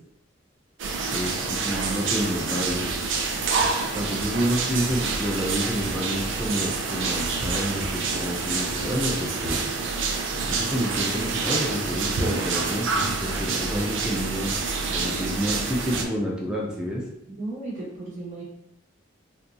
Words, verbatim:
No tiene detalles. Tanto que uno siente que la Virgen de María como años, como quinientos años, porque eso es lo que tenemos que saber, porque dice la relación, porque es más tipo natural, ¿sí ves? No, y de por sí no hay